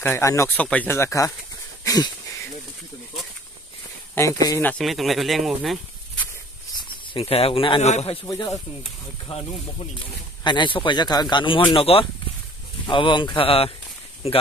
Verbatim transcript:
cái ăn nọc sọc phải ra cả anh cái nát sinh này tụi này phải lên ngồi này sinh cái cũng này ăn nọc hay này sọc phải ra cả gan ủng hộ nó có ở vòng